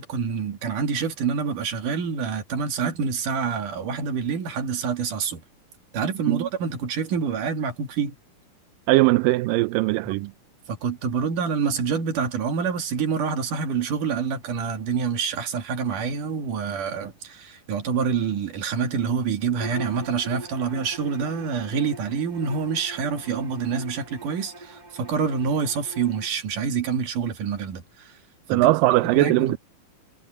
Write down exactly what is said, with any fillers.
كن كان عندي شيفت ان انا ببقى شغال ثماني ساعات من الساعه واحدة بالليل لحد الساعه تسعة الصبح. انت عارف الموضوع ده، ما انت كنت شايفني ببقى قاعد معكوك فيه. ايوه ما انا فاهم، ايوه كمل يا حبيبي. فكنت برد على المسجات بتاعه العملاء، بس جه مره واحده صاحب الشغل قال لك انا الدنيا مش احسن حاجه معايا، ويعتبر ال- الخامات اللي هو بيجيبها يعني عامه عشان يعرف يطلع بيها الشغل ده غليت عليه، وان هو مش هيعرف يقبض الناس بشكل كويس. فقرر ان هو يصفي ومش مش عايز يكمل شغل في المجال ده. من فبجد اصعب الحاجات اللي معاك. ممكن